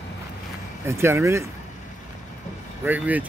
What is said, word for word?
And ten a minute. Right, Rich.